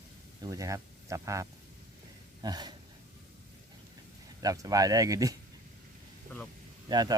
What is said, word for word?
ดูสิครับสภาพหลับสบายได้คือดิสลบ